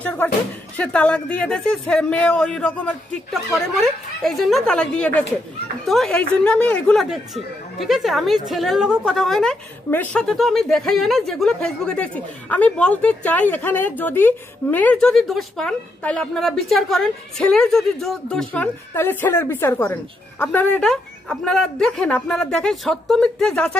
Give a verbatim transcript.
সে তালাক দিয়ে দিয়েছে, সে মেয়ে ওই রকম টিকটক করে মরে এই জন্য তালাক দিয়ে দিয়েছে। তো এই জন্য আমি এগুলো দেখছি, ঠিক আছে। আমি ছেলের লোকও কথা হয় না, মেয়ের সাথে তো আমি দেখাই হয় না, যেগুলো ফেসবুকে দেখছি। আমি বলতে চাই এখানে যদি মেয়ের যদি দোষ পান তাহলে আপনারা বিচার করেন, ছেলের যদি দোষ পান তাহলে ছেলের বিচার করেন। আপনারা এটা আপনারা দেখেন, আপনারা দেখেন সত্য মিথ্যে যাচাই